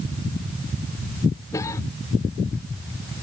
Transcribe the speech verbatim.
(no speech)